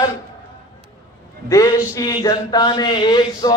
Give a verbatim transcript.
देश की जनता ने एक सौ